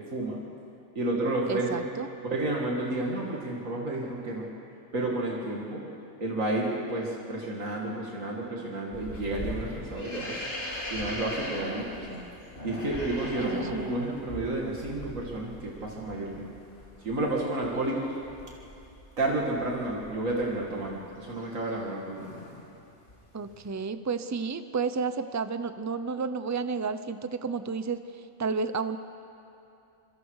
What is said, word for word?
fuma y el otro lo ofrece. Exacto. Puede que en el momento digan, no, porque mis papás me dijeron que no. Pero con el tiempo, él va a ir pues presionando, presionando, presionando y llega ya un profesor y no lo hace todo. Y es que yo considero que son como el promedio de las cinco personas que pasan mayormente. Si yo me la paso con alcohólicos, tarde o temprano yo voy a terminar tomando. Eso no me cabe la verdad. Ok, pues sí, puede ser aceptable, no, no, no lo no voy a negar. Siento que como tú dices, tal vez aún